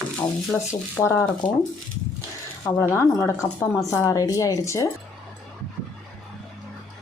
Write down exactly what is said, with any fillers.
அவ்வளோ சூப்பராக இருக்கும். அவ்வளோதான், நம்மளோட கப்பை மசாலா ரெடி ஆகிடுச்சு.